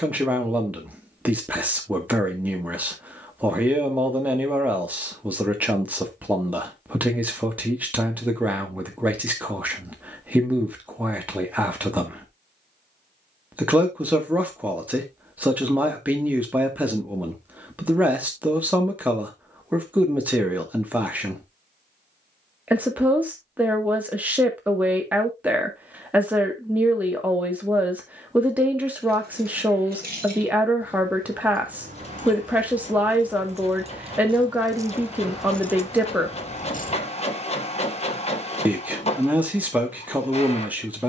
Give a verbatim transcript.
country round London. These pests were very numerous, for here more than anywhere else was there a chance of plunder. Putting his foot each time to the ground with the greatest caution, he moved quietly after them. The cloak was of rough quality, such as might have been used by a peasant woman, but the rest, though of sombre colour, were of good material and fashion. And suppose there was a ship away out there, as there nearly always was, with the dangerous rocks and shoals of the outer harbour to pass, with precious lives on board and no guiding beacon on the Big Dipper. And as he spoke, he caught the woman as she was about